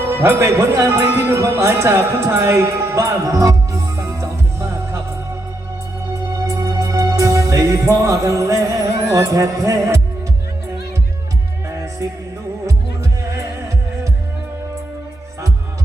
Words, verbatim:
ทั้งเป็นผลงานเพลงที่มีความหมายจากผู้ชายบ้านที่ตั้งใจเป็นมากครับได้พ่อกันแล้วแท้แท้แต่สิทธิ์ดูแล